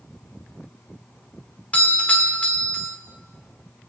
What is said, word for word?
(no speech)